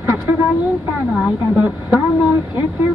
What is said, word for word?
春日インターの間で東名集中